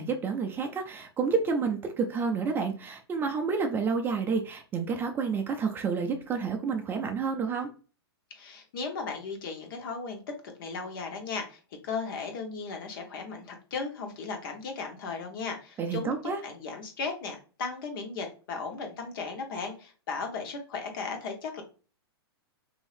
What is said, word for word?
giúp đỡ người khác á, cũng giúp cho mình tích cực hơn nữa đó bạn. Nhưng mà không biết là về lâu dài đi, những cái thói quen này có thực sự là giúp cơ thể của mình khỏe mạnh hơn được không? Nếu mà bạn duy trì những cái thói quen tích cực này lâu dài đó nha, thì cơ thể đương nhiên là nó sẽ khỏe mạnh thật chứ không chỉ là cảm giác tạm thời đâu nha. Vậy thì tốt Chúng giúp quá. bạn giảm stress nè, tăng cái miễn dịch và ổn định tâm trạng đó bạn, bảo vệ sức khỏe cả thể chất